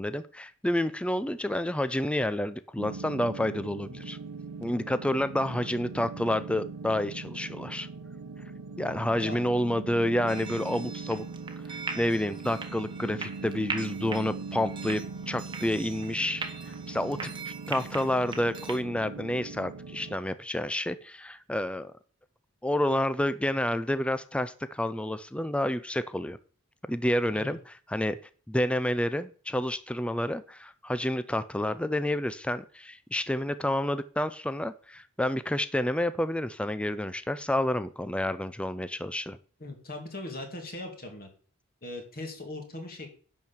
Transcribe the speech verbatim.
dedim. Bir de mümkün olduğunca bence hacimli yerlerde kullansan daha faydalı olabilir. İndikatörler daha hacimli tahtalarda daha iyi çalışıyorlar. Yani hacmin olmadığı, yani böyle abuk sabuk, ne bileyim, dakikalık grafikte bir yüzde onu pumplayıp çak diye inmiş. Mesela o tip tahtalarda, coinlerde, neyse artık işlem yapacağın şey, e, oralarda genelde biraz terste kalma olasılığın daha yüksek oluyor. Bir diğer önerim, hani denemeleri, çalıştırmaları hacimli tahtalarda deneyebilirsin. Sen işlemini tamamladıktan sonra ben birkaç deneme yapabilirim, sana geri dönüşler sağlarım, bu konuda yardımcı olmaya çalışırım. Hı, tabii tabii zaten şey yapacağım ben. Ee, test ortamı şey